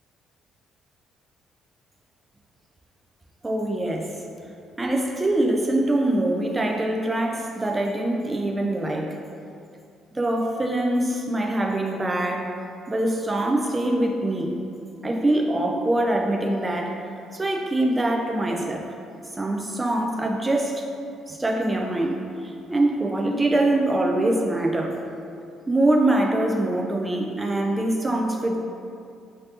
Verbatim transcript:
Oh, yes. And I still listen to movie title tracks that I didn't even like. The films might have been bad, but the song stayed with me. I feel awkward admitting that, so I keep that to myself. Some songs are just stuck in your mind, and quality doesn't always matter. Mood matters more to me, and these songs fit